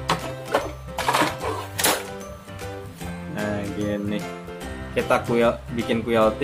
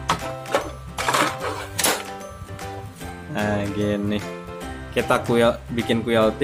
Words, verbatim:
Nah gini, kita kuil, bikin quilting